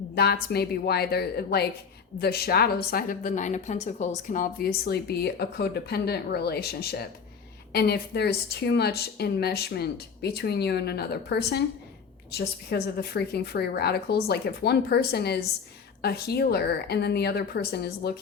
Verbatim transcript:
that's maybe why they're like, the shadow side of the Nine of Pentacles can obviously be a codependent relationship. And if there's too much enmeshment between you and another person, just because of the freaking free radicals, like if one person is a healer and then the other person is looking